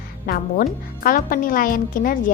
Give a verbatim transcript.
Namun, kalau penilaian kinerja